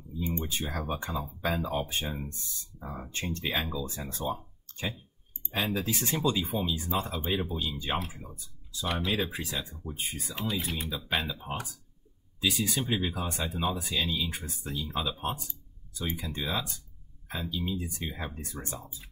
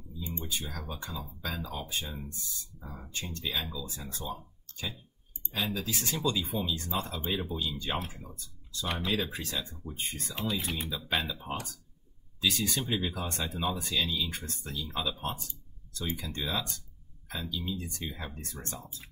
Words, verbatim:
in which you have a kind of bend options, uh, change the angles and so on. Okay. And this simple deform is not available in geometry nodes. So I made a preset which is only doing the bend parts. This is simply because I do not see any interest in other parts. So you can do that and immediately you have this result.